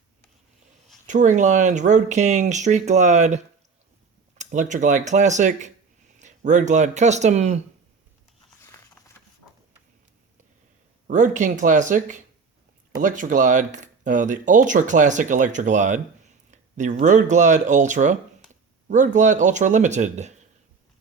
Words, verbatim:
Touring lines, Road King, Street Glide, Electroglide Classic, Road Glide Custom, Road King Classic, Electroglide, uh, the Ultra Classic Electroglide, the Road Glide Ultra, Road Glide Ultra Limited.